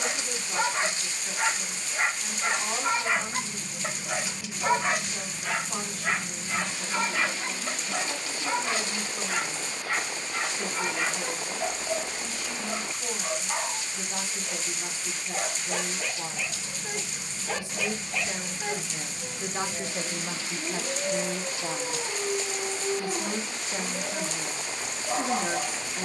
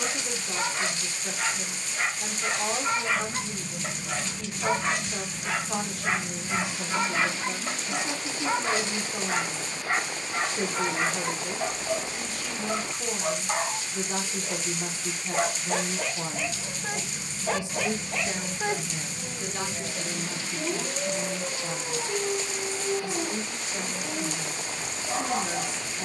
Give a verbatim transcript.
The doctor said he must be kept very quiet. I stooped down from him. The doctor said he must be kept very quiet. I stooped down from him.